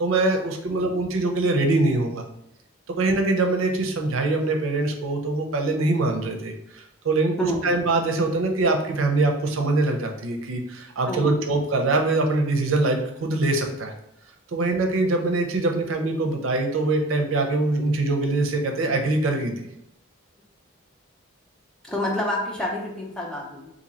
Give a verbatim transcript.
तो मैं उसके मतलब उन चीज़ों के लिए रेडी नहीं होऊँगा। तो कहीं न कहीं जब मैंने ये चीज़ समझाई अपने पेरेंट्स को, तो वो पहले नहीं मान रहे थे। तो लेकिन कुछ हाँ, टाइम बाद ऐसे होता है ना कि आपकी फैमिली आपको समझने लग जाती है कि अब चलो हाँ, जॉब कर रहा है, अब ये अपने डिसीज़न लाइफ़ के खुद ले सकता है। तो कहीं न कहीं जब मैंने ये चीज़ अपनी फैमिली को बताई, तो वो एक टाइम पे आके उन उन चीज़ों के लिए जैसे कहते हैं एग्री कर गई थी। तो मतलब आपकी शादी फिर तीन साल बाद हुई?